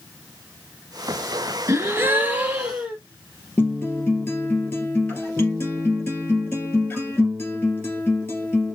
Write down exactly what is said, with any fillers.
(no speech)